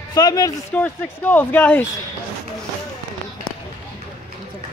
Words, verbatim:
Five minutes to score six goals, guys.